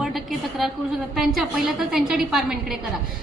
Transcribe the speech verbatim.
टक्के तक्रार करू शकतात. त्यांच्या पहिलं तर त्यांच्या डिपार्टमेंटकडे करा.